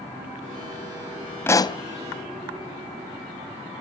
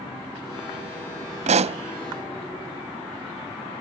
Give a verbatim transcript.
(no speech)